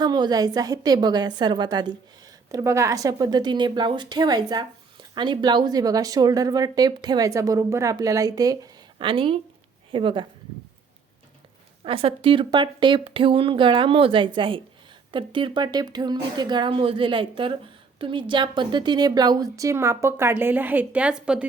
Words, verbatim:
मोजायचं आहे ते बघा सर्वात आधी. तर बघा अशा पद्धतीने ब्लाऊज ठेवायचा आणि ब्लाऊज हे बघा शोल्डरवर टेप ठेवायचा बरोबर आपल्याला इथे. आणि हे बघा असा तिरपा टेप ठेवून गळा मोजायचा आहे. तर तिरपा टेप ठेवून मी इथे गळा मोजलेला आहे. तर तुम्ही ज्या पद्धतीने ब्लाऊजचे माप काढलेले आहेत त्याच पद्धतीने